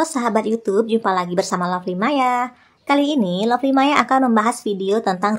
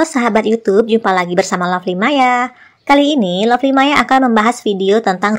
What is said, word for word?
Sahabat YouTube, jumpa lagi bersama Lovely Maya. Kali ini Lovely Maya akan membahas video tentang